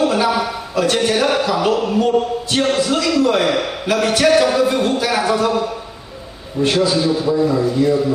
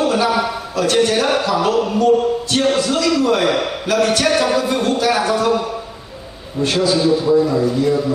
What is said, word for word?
một năm ở trên trái đất khoảng độ một triệu rưỡi người là bị chết trong các vụ tai nạn giao thông.